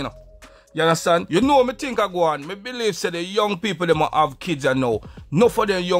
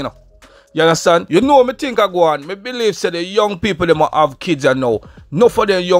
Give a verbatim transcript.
You know. You understand? You know me think I go on. Me believe say the young people them have kids and now. No for them young